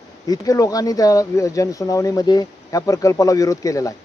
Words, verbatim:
इतके लोकांनी त्या जनसुनावणीमध्ये ह्या प्रकल्पाला विरोध केलेला आहे.